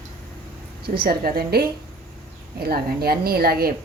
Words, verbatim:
చూశారు కదండి, ఇలాగండి అన్నీ ఇలాగే